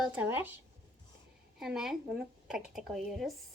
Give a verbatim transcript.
Çikolata var. Hemen bunu pakete koyuyoruz.